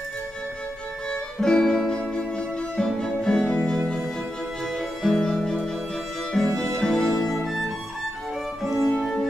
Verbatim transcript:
(no speech)